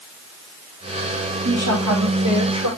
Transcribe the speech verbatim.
You shall have a fair trial.